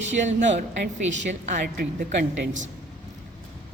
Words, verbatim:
facial nerve and facial artery, the contents.